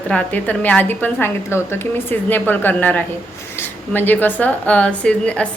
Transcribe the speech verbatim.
राहते. तर मी आधी पण सांगितलं होतं की मी सिजनेबल करणार आहे. म्हणजे कसं सिजने